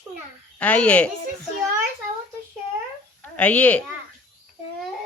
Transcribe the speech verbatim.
Aye. This is yours. I want to share. Aye. Yeah.